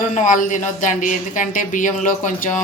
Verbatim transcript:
ఉన్న వాళ్ళు తినొద్దండి, ఎందుకంటే బియ్యంలో కొంచెం